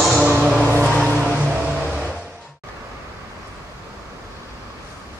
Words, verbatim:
(no speech)